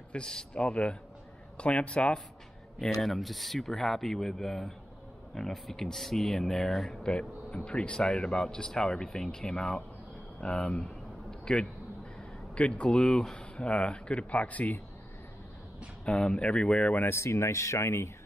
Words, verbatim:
This all the clamps off, and I'm just super happy with, uh, I don't know if you can see in there, but I'm pretty excited about just how everything came out. Um, good, good glue, uh, good epoxy um, everywhere. When I see nice shiny